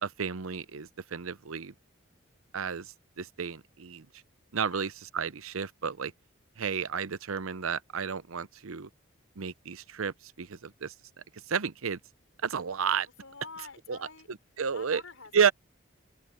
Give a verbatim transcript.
a family is definitively as this day and age. Not really society shift, but like, hey, I determined that I don't want to make these trips because of this, this, that. Because seven kids, that's a lot. That's a lot. That's a lot to deal with. Yeah.